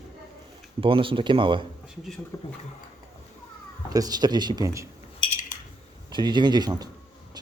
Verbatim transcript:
Bo one są takie małe. osiemdziesiąt pięć. To jest czterdzieści pięć. Czyli dziewięćdziesiąt.